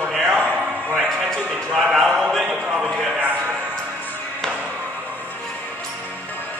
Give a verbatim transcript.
Narrow. When I catch it, they drive out a little bit. You'll probably get it after.